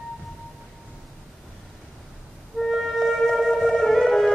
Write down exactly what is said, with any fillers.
(no speech)